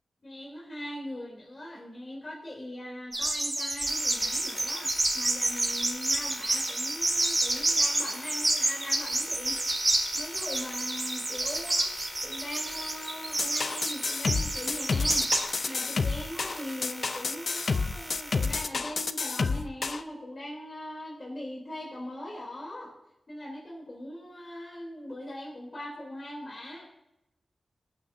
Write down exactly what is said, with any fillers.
Nè có hai người nữa, nè có chị à, có anh trai với chị gái nữa. Mà giờ này hai bà cũng cũng đang bận anh à, đang bận với chị. Mấy vụ mà kiểu cũng đang anh em cũng đang chuyển nhà. Mà chị em thì cũng cũng đang ở trên Sài Gòn này nè, mà cũng đang uh, chuẩn bị thuê chỗ mới ở. Nên là nói chung cũng uh, bữa giờ em cũng qua phụ hai ông bà.